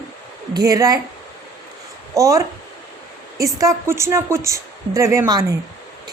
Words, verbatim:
घेर रहा है और इसका कुछ ना कुछ द्रव्यमान है।